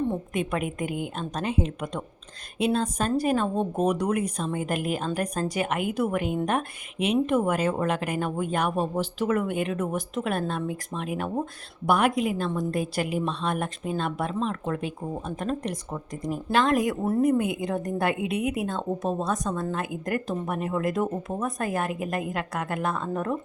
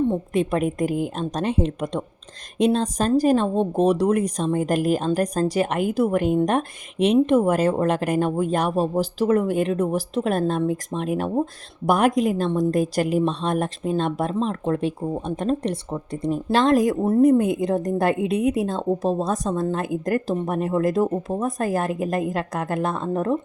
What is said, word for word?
ಮುಕ್ತಿ ಪಡಿತೀರಿ ಅಂತಲೇ ಹೇಳ್ಬೋದು. ಇನ್ನು ಸಂಜೆ ನಾವು ಗೋಧೂಳಿ ಸಮಯದಲ್ಲಿ ಅಂದರೆ ಸಂಜೆ ಐದೂವರೆಯಿಂದ ಎಂಟೂವರೆ ಒಳಗಡೆ ನಾವು ಯಾವ ವಸ್ತುಗಳು ಎರಡು ವಸ್ತುಗಳನ್ನು ಮಿಕ್ಸ್ ಮಾಡಿ ನಾವು ಬಾಗಿಲಿನ ಮುಂದೆ ಚೆಲ್ಲಿ ಮಹಾಲಕ್ಷ್ಮಿನ ಬರಮಾಡ್ಕೊಳ್ಬೇಕು ಅಂತಲೂ ತಿಳಿಸ್ಕೊಡ್ತಿದ್ದೀನಿ. ನಾಳೆ ಹುಣ್ಣಿಮೆ ಇರೋದ್ರಿಂದ ಇಡೀ ದಿನ ಉಪವಾಸವನ್ನು ಇದ್ದರೆ ತುಂಬಾ ಒಳ್ಳೆಯದು. ಉಪವಾಸ ಯಾರಿಗೆಲ್ಲ ಇರೋಕ್ಕಾಗಲ್ಲ ಅನ್ನೋರು